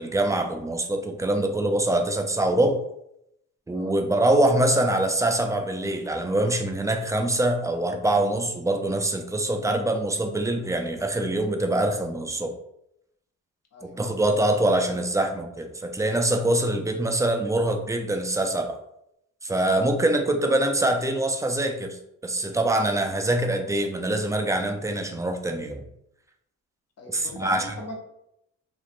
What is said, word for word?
الجامعه بالمواصلات والكلام ده كله بوصل على تسعة تسعة وربع، وبروح مثلا على الساعه سبعة بالليل، على ما بمشي من هناك خمسة او أربعة ونص، وبرضه نفس القصه. وانت عارف بقى المواصلات بالليل يعني اخر اليوم بتبقى ارخم من الصبح، ايوه وبتاخد وقت اطول عشان الزحمه وكده، فتلاقي نفسك واصل البيت مثلا مرهق جدا الساعه سبعة. فممكن إن كنت بنام ساعتين واصحى اذاكر، بس طبعا انا هذاكر قد ايه؟ ما انا لازم ارجع انام تاني عشان اروح تاني يوم. ايوه. طب انت فعشان محمد،